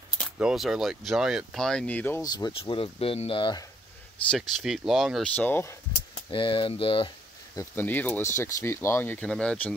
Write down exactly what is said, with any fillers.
Those are like giant pine needles, which would have been uh, six feet long or so. And uh, if the needle is six feet long, you can imagine